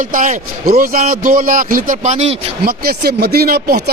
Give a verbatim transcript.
है। रोजाना दो लाख लीटर पानी मक्के से मदीना पहुंचा